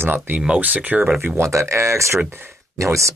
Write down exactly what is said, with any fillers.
not the most secure, but if you want that extra, you know,